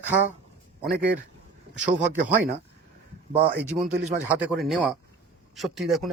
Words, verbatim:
দেখা অনেকের সৌভাগ্য হয় না, বা এই জীবন্ত ইলিশ মাছ হাতে করে নেওয়া সত্যি দেখুন